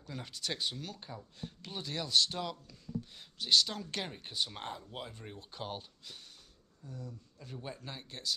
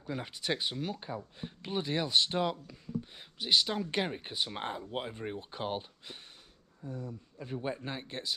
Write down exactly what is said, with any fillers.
going to have to take some muck out. Bloody hell, Storm... Was it Storm Gerrick or something? Ah, whatever he was called. Um, every wet night gets